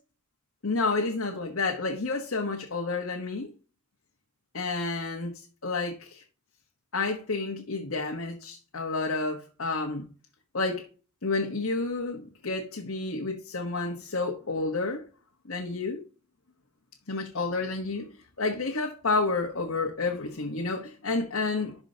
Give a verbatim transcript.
No, it is not like that. Like he was so much older than me, and like I think it damaged a lot of um like when you get to be with someone so older than you, so much older than you, like they have power over everything, you know. And and